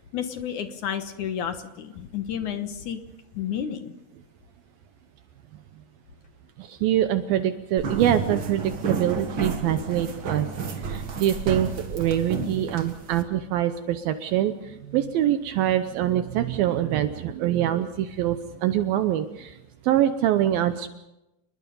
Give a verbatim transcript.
Mystery excites curiosity, and humans seek meaning. Hugh unpredictable. Yes, unpredictability fascinates us. Do you think rarity um, amplifies perception? Mystery thrives on exceptional events. Reality feels underwhelming. Storytelling adds